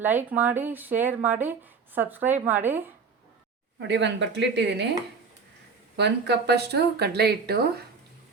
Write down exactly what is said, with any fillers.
Like ಮಾಡಿ, share ಮಾಡಿ, subscribe ಮಾಡಿ. ನೋಡಿ, ಒಂದು ಬಟ್ಲಿಟ್ಟಿದ್ದೀನಿ. ಒಂದು ಕಪ್ಪಷ್ಟು ಕಡಲೆ ಹಿಟ್ಟು,